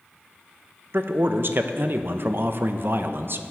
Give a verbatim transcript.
Strict orders kept anyone from offering violence